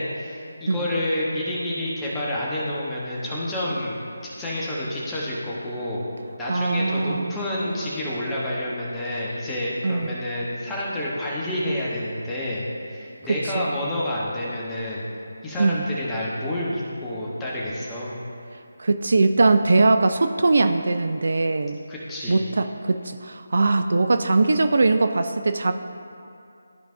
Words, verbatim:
이거를 미리미리 개발을 안 해놓으면은 점점 직장에서도 뒤처질 거고, 나중에 더 아, 높은 직위로 올라가려면은 이제 음, 그러면은 사람들을 관리해야 되는데, 내가 그치. 언어가 안 되면은 이 음, 사람들이 날 뭘 믿고 따르겠어? 그치. 일단 대화가 소통이 안 되는데, 그치. 못하, 그치. 아, 너가 장기적으로 이런 거 봤을 때